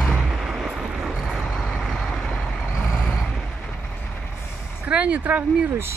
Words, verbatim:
Крайне травмирующий.